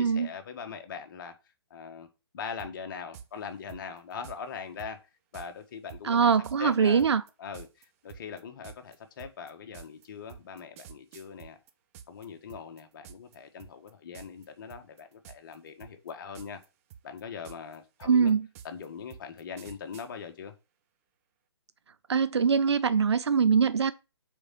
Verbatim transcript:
chia Ừm. sẻ với ba mẹ bạn là, ờ, ba làm giờ nào, con làm giờ nào, đó, rõ ràng ra. Và đôi khi bạn cũng có thể Ờ, sắp cũng xếp hợp lý ha nhỉ? ừ, đôi khi là cũng thể có thể sắp xếp vào cái giờ nghỉ trưa á, ba mẹ bạn nghỉ trưa nè, không có nhiều tiếng ồn nè, bạn cũng có thể tranh thủ cái thời gian yên tĩnh đó đó để bạn có thể làm việc nó hiệu quả hơn nha. Bạn có giờ mà thử Ừm. tận dụng những cái khoảng thời gian yên tĩnh đó bao giờ chưa? Ê, tự nhiên nghe bạn nói xong mình mới nhận ra